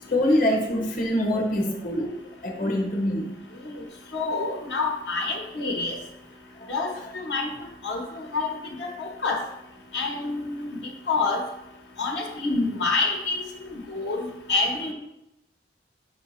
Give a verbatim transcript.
Slowly, life would feel more peaceful, according to me. So now I am curious, does the mindful also help with the focus? And because honestly, my attention goes every